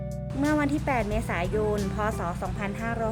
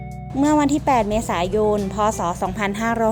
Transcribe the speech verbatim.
เมื่อวันที่แปดเมษายนพศสองพันห้าร้อย